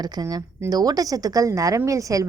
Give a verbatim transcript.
இருக்குங்க. இந்த ஊட்டச்சத்துக்கள் நரம்பியல் செயல்பாடு